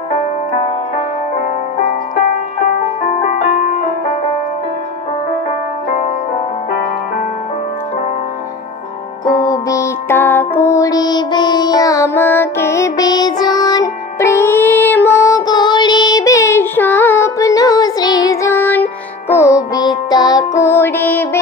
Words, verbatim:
কবিতা করিবে আমাকে বেজন, প্রেম করিবে স্বপ্ন সৃজন। কবিতা করিবে